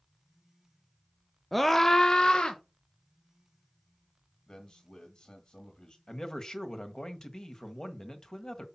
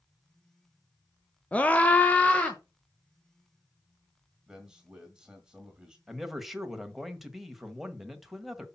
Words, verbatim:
Ah! Then Slid sent some of his... I'm never sure what I'm going to be from one minute to another.